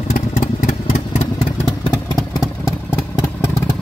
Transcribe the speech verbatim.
(no speech)